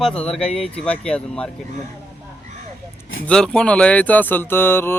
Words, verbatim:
पाच हजार गाई यायची बाकी अजून मार्केटमध्ये. जर कोणाला यायचं असेल तर